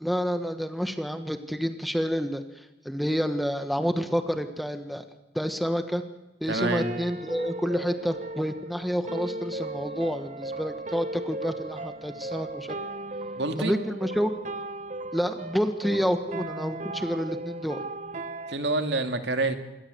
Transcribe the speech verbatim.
لا لا لا، ده المشوي يا عم. تيجي انت شايل ال- اللي هي ال- العمود الفقري بتاع ال- بتاع السمكة، تقسمها تمام. اتنين، كل حتة في ناحية، وخلاص خلص الموضوع بالنسبة لك. تقعد تاكل بقى في اللحمة بتاعت السمك مش أكتر. طب بلطي. ليك في المشاوي؟ لا، بولتي أو تون، أنا ما باكلش غير الاتنين دول. في اللي هو المكاريل.